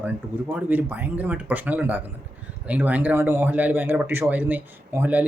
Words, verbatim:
പറഞ്ഞിട്ട് ഒരുപാട് പേര് ഭയങ്കരമായിട്ട് പ്രശ്നങ്ങൾ ഉണ്ടാക്കുന്നുണ്ട്. അല്ലെങ്കിൽ ഭയങ്കരമായിട്ട് മോഹൻലാൽ ഭയങ്കര പട്ടി ഷോ ആയിരുന്നേ, മോഹൻലാൽ